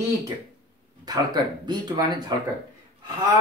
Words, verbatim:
beat धड़कन, beat माने धड़कन, हार्ट